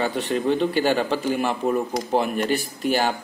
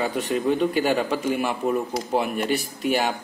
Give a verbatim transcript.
seratus ribu itu kita dapat lima puluh kupon. Jadi setiap